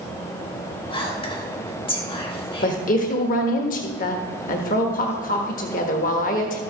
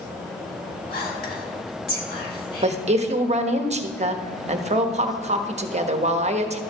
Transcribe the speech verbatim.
Welcome to our family. If you'll run in, Chica, and throw a pot of coffee together while I attend